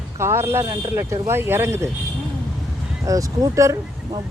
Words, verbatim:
காரில் ரெண்டரை லட்ச ரூபாய் இறங்குது. ஸ்கூட்டர்